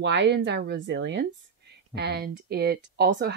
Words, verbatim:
widens our resilience. Mm-hmm. And it also